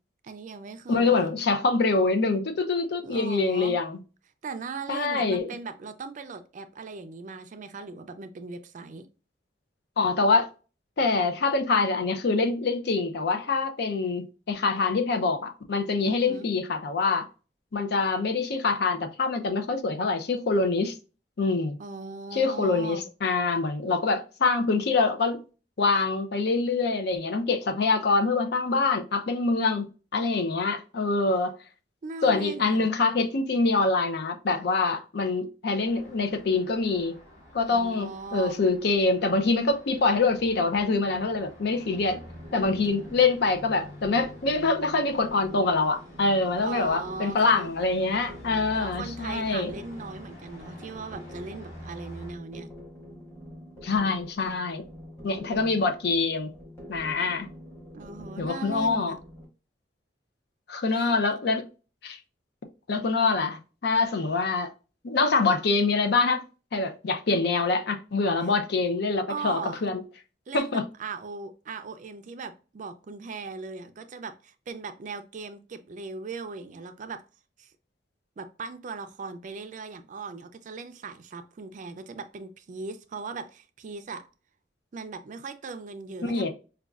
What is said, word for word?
อันนี้ยังไม่เคยมันก็เหมือนใช้ความเร็วนิดนึงตุ๊ดตุ๊ดตุ๊ดตุ๊ดหรเรียงเรียงเรียองแต่หน้าใชเล่นน่ะมันเป็น่แบบเราต้องไปโหลดแอปอะไรอย่างนี้มาใช่ไหมคะหรือว่าแบบมันเป็นเว็บไซต์อ๋อแต่ว่าแต่ถ้าเป็นพายแต่อันเนี้ยคือเล่นเล่นจริงแต่ว่าถ้าเป็นไอคาทานที่แพรบอกอ่ะมันจะมีให้เล่นอือฮึฟรีค่ะแต่ว่ามันจะไม่ได้ชื่อคาทานแต่ภาพมันจะไม่ค่อยสวยเท่าไหร่ชื่อโคโลนิสอืมอ๋ชื่ออโคโลนิสอ่าเหมือนเราก็แบบสร้างพื้นที่แล้วเราก็วางไปเรื่อยๆอะไรอย่างเงี้ยต้องเก็บทรัพยากรเพื่อมาสร้างบ้านอัพเป็นเมืองอะไรอย่างเงี้ยเออน่าส่วนอีกเล่นอ่ะอันนึงคาเพชรจริงๆมีออนไลน์นะแบบว่ามันแพรเล่นในสตรีมก็มี ก็อ๋ต้องเอออซื้อเกมแต่บางทีมันก็มีปล่อยให้โหลดฟรีแต่ว่าแพ้ซื้อมาแล้วก็เลยแบบไม่ได้ซีเรียสแต่บางทีเล่นไปก็แบบแต่ไม่ไม่ไม่ไม่ค่อยมีคนออนตรงกับเราอ่ะเออมันต้องอ๋อ เป็นแบบว่าเป็นฝรั่งอะไรเงี้ยเออเพราะคนไทใช่ยหาเล่นน้อยเหมือนกันเนาะที่ว่าแบบจะเล่นแบบอะไรแนวๆเนี้ยใช่ใช่เนี่ยแพ้ก็มีบอร์ดเกมนะอ๋อหรือว่าน่าคุณอ้อเล่นอ่ะคุณอ้อแล้วแล้วแล้วคุณอ้อล่ะถ้าสมมติว่านอกจากบอร์ดเกมมีอะไรบ้างถ้าแพ้แบบอยากเปลี่ยนแนวแล้วอ่ะเบื่อแล้วบอร์ดเกมเล่นแล้วไปก็ทะเลาะกับเพื่อน เล่นแบบ อาร์ โอ อาร์ โอ เอ็ม ที่แบบบอกคุณแพรเลยอ่ะก็จะแบบเป็นแบบแนวเกมเก็บเลเวลอย่างเงี้ยแล้วก็แบบแบบปั้นตัวละครไปเรื่อยๆอย่างอ้ออย่างเงี้ยอ้อก็จะเล่นสายซับคุณแพรก็จะแบบเป็นพีซเพราะว่าแบบพีซอ่ะมันแบบไม่ค่อยเติมเงินเยอะถ้าเมด